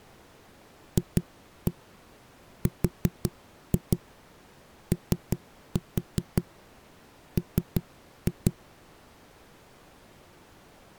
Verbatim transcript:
(no speech)